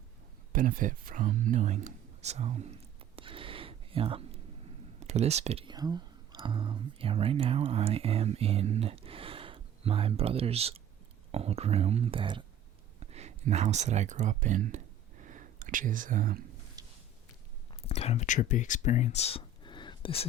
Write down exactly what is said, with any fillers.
benefit from knowing. So, yeah, for this video, um, yeah, right now I am in my brother's old room that in the house that I grew up in, which is uh, kind of a trippy experience. This